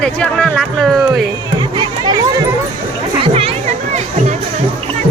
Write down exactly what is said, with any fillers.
แต่เชือกน่ารักเลย